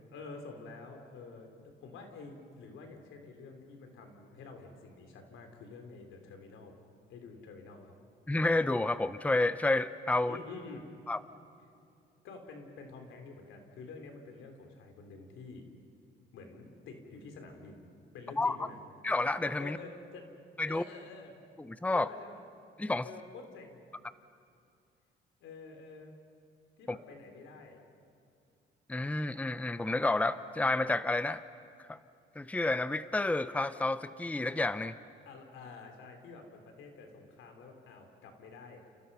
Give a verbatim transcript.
เออสมแล้วเออผมว่าไอ้หรือว่าอย่างเช่นไอ้เรื่องที่มันทำให้เราเห็นสิ่งนี้ชัดมากคือเรื่องใน The Terminal ได้ดู Terminal ไหมไม่ได้ดูครับผมช่วยช่วยเอาอืมอืมอืมครับก็เป็นเป็นทอมแฮงค์อยู่เหมือนกันคือเรื่องนี้มันเป็นเรื่องของชายคนหนึ่งที่เหมือนติดอยู่ที่สนามบินเป็นเรื่องจริงด้วยนะไม่ออกละเดอะเทอร์มินเออเออจะเคยดูเออเออเออผมชอบใช่ป่ะใช่ป่ะนี่ของเออโคตรเจ๋งเออเออที่ผมแบบไปไหนไม่ได้อืมอืมอืมผมนึกออกแล้วจายมาจากอะไรนะชื่ออะไรนะวิกเตอร์คลาสสกี้สักอย่างหนึ่ง อ่าอ่าใช่ที่แบบเหมือนประเทศเกิดสงครามแล้วอ้าวกลับไม่ได้